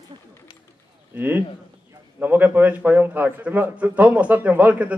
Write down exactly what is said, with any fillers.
I no mogę powiedzieć paniom tak, tym, tą ostatnią walkę